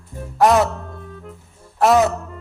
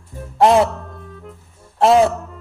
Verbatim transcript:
up, up.